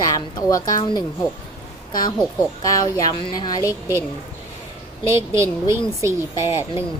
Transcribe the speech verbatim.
สามตัวเก้าหนึ่งหก เก้าหกหกเก้าย้ำนะคะเลขเด่นเลขเด่นวิ่งสี่ แปด หนึ่ง